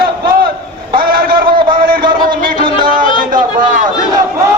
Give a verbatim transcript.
বাংলার গর্ব, বাঙালির গর্ব মিঠুন দা জিন্দাবাদ।